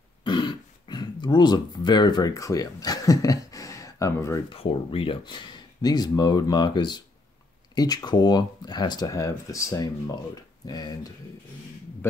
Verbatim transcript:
The rules are very, very clear. I'm a very poor reader. These mode markers, each core has to have the same mode. And